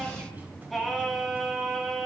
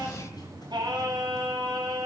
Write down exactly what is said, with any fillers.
(no speech)